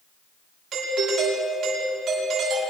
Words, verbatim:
(no speech)